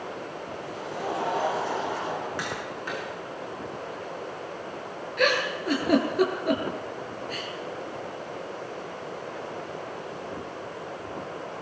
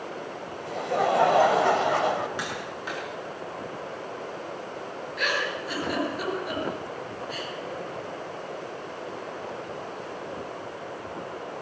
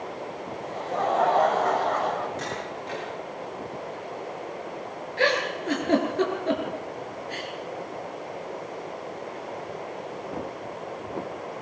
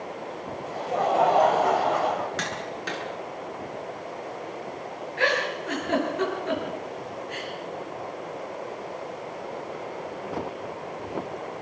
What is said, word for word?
(no speech)